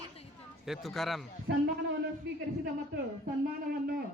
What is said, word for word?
हे तुकाराम ಸನ್ಮಾನವನ್ನು ಸ್ವೀಕರಿಸಿದ ಮತ್ತು ಸನ್ಮಾನವನ್ನು